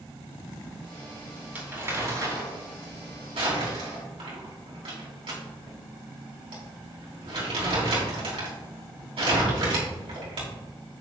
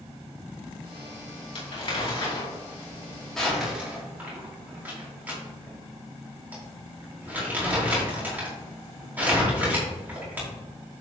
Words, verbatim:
(no speech)